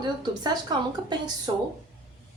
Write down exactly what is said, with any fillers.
do YouTube. Você acha que ela nunca pensou